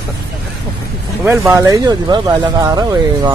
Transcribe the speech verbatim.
Well, malay nyo, di ba? Balang araw eh.